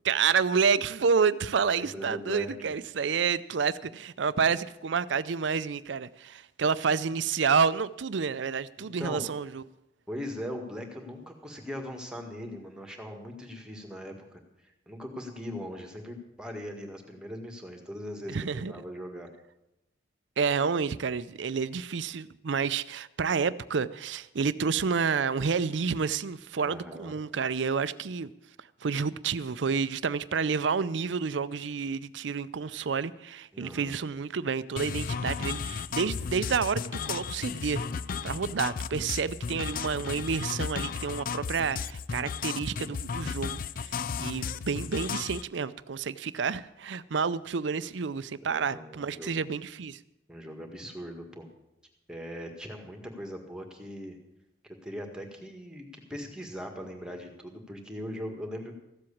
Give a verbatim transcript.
Cara, moleque, pô, tu falar isso tá doido, cara. Isso aí é clássico. É uma parada que ficou marcada demais em mim, cara. Aquela fase inicial, não, tudo, né? Na verdade, tudo em relação Então, ao jogo. pois é, o Black eu nunca consegui avançar nele, mano. Eu achava muito difícil na época. Eu nunca consegui ir longe, eu sempre parei ali nas primeiras missões, todas as vezes que eu tentava jogar. É, realmente, cara, ele é difícil, mas pra época ele trouxe uma, um realismo assim fora do comum, Aham. cara. E eu acho que foi disruptivo, foi justamente pra levar o nível dos jogos de, de tiro em console. Ele fez Aham. isso muito bem, toda a identidade dele, desde, desde a hora que tu coloca o C D pra rodar, tu percebe que tem ali uma, uma imersão ali, que tem uma própria característica do, do jogo. E bem, bem viciante mesmo, tu consegue ficar maluco jogando esse jogo sem parar, Não, por um mais que seja jogo, bem difícil. um jogo absurdo, pô. É, tinha muita coisa boa que, que eu teria até que, que pesquisar pra lembrar de tudo, porque eu, jogo, eu lembro